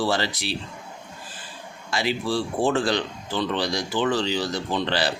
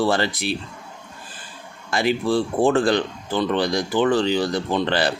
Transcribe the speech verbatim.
வறட்சி, அரிப்பு, கோடுகள் தோன்றுவது, தோல் உரிவது போன்ற